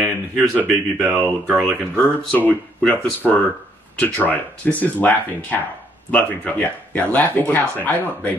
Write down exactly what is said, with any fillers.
And here's a Baby Bell garlic and herb. So we, we got this for to try it. This is Laughing Cow. Laughing Cow. Yeah, yeah, Laughing Cow. I don't, Baby